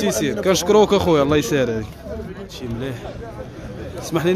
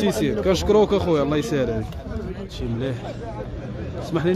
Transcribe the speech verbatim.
سيسي كنشكروك اخويا الله يسهل. هادشي مليح. اسمح لي